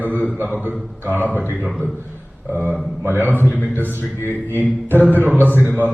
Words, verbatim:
നമുക്ക് കാണാൻ പറ്റിയിട്ടുണ്ട്. മലയാളം ഫിലിം ഇൻഡസ്ട്രിക്ക് ഇത്തരത്തിലുള്ള സിനിമ